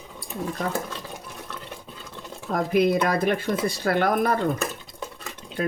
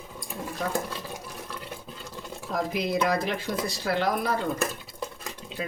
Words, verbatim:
ఇంకా అభి, రాజలక్ష్మి సిస్టర్ ఎలా ఉన్నారు?